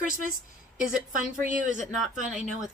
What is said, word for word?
Christmas. Is it fun for you? Is it not fun? I know with